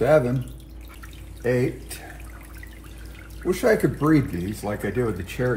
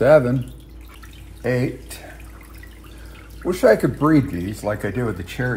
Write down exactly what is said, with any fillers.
seven, eight. Wish I could breed these like I do with the cherry.